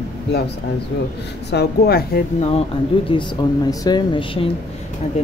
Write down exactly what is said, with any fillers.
blouse as well. So I'll go ahead now and do this on my sewing machine, and then